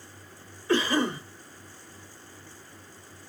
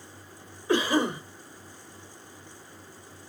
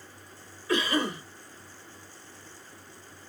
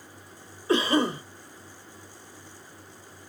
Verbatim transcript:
(no speech)